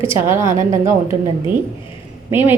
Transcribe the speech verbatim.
చాలా ఆనందంగా ఉంటుందండి. మేమైతే